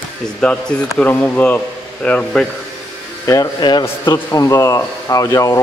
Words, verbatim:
is that easy to remove the airbag air air struts from the audio